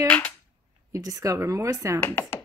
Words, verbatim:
You discover more sounds.